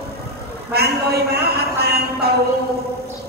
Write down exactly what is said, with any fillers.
ban đôi má anh tàu